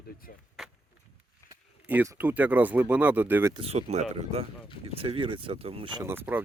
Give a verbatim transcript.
І тут якраз глибина до дев'ятисот метрів, так? Да? І це віриться, тому що насправді